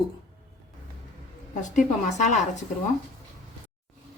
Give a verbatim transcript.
First இப்போ மசாலா அரைச்சிக்கிடுவோம்.